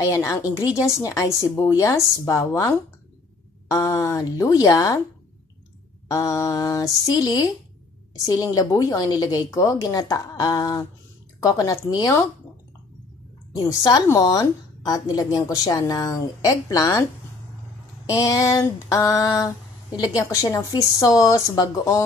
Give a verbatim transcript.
Ayan, ang ingredients niya ay sibuyas, bawang, uh, luya, uh, sili, siling labuyo ang nilagay ko, ginata, uh, coconut milk, yung salmon, at nilagyan ko siya ng eggplant, and uh, nilagyan ko siya ng fish sauce, bagoong